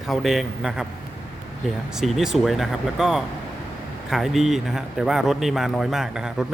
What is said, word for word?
เทาแดงนะครับเนี่ยสีนี่สวยนะครับแล้วก็ขายดีนะฮะแต่ว่ารถนี่มาน้อยมากนะฮะรถ